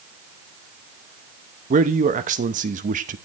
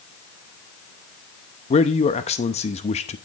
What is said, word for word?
Where do your excellencies wish to